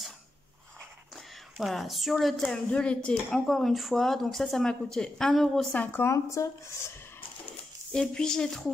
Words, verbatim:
Voilà, sur le thème de l'été, encore une fois. Donc ça, ça m'a coûté un euro cinquante. Et puis j'ai trouvé